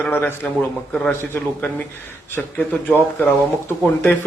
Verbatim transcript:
करणारे असल्यामुळे मकर राशीच्या लोकांनी शक्यतो जॉब करावा, मग तो कोणत्याही